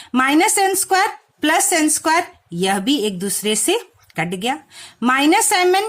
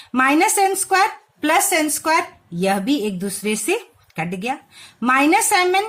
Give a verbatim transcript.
Minus N square plus N square, यह भी एक दूसरे से कट गया। Minus M N